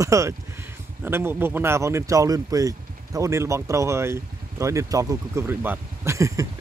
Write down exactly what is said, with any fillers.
อันนั้นบุพนาฟังเดินจองลื่นไปถ้าวันนี้เราบังเตาเฮยร้อยเดินจองกูกูกระบริบัติ